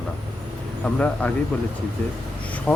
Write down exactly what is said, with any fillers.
আমরা আগেই বলেছি যে